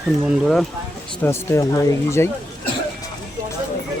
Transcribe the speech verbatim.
বন্ধুরা আস্তে আস্তে আমরা এগিয়ে যাই।